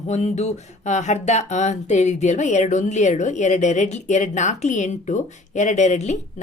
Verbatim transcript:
ಒಂದು ಅರ್ಧ ಅಂತ ಹೇಳಿದೆಯಲ್ವ, ಎರಡು ಒಂದ್ಲಿ ಎರಡು, ಎರಡು ಎರಡ್ಲಿ ಎರಡು ನಾಲ್ಕಲಿ ಎಂಟು, ಎರಡು ಎರಡ್ಲಿ